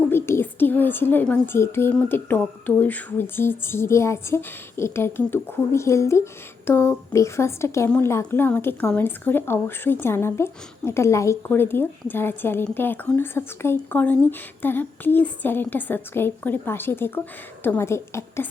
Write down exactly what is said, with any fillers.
খুবই টেস্টি হয়েছিল। এবং যেহেতু এর মধ্যে টক দই, সুজি, চিড়ে আছে, এটা কিন্তু খুবই হেলদি। তো ব্রেকফাস্টটা কেমন লাগলো আমাকে কমেন্টস করে অবশ্যই জানাবে। এটা লাইক করে দিও। যারা চ্যানেলটা এখনও সাবস্ক্রাইব করনি তারা প্লিজ চ্যানেলটা সাবস্ক্রাইব করে পাশে থেকো। তোমাদের একটা